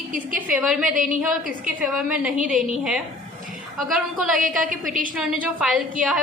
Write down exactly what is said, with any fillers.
किसके फेवर में देनी है और किसके फेवर में नहीं देनी है। अगर उनको लगेगा कि पिटिशनर ने जो फाइल किया है